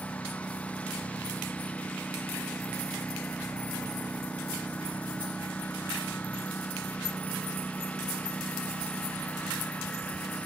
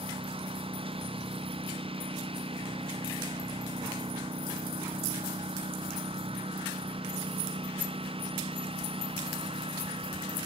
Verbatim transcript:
(no speech)